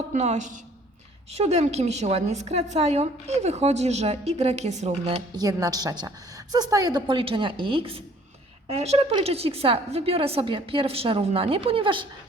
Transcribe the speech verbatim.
odwrotność. Siódemki mi się ładnie skracają i wychodzi, że y jest równe jedna trzecia. Zostaje do policzenia x. Żeby policzyć x, wybiorę sobie pierwsze równanie, ponieważ